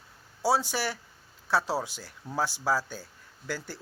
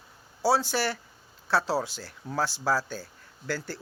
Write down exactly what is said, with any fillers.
once, catorce, Masbate, twenty-one,